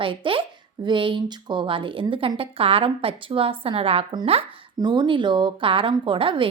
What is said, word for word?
అయితే వేయించుకోవాలి. ఎందుకంటే కారం పచ్చివాసన రాకుండా నూనెలో కారం కూడా వే